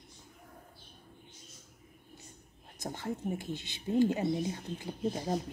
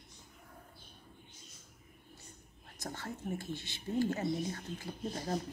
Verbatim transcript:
حتى الخيط ما كيجيش باين لانني خدمت الابيض على الابيض.